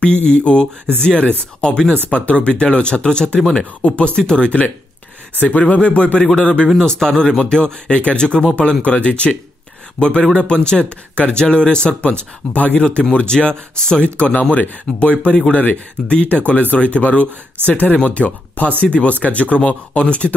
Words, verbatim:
PEO GRS Avinash पात्र विद्यालय छात्र छात्री माने उपस्थित रहिथिले। सेपरि भाबे बैपारीगुड़ार विभिन्न स्थान में मध्य एक कार्यक्रम पालन करा जायछि। बैपारीगुड़ा पंचायत कार्यालय सरपंच भागीरथी मुर्जिया शहीद नाम बैपारीगुड़ा दुईटा कॉलेज रही सेठारे मध्य फांसी दिवस कार्यक्रम अनुष्ठित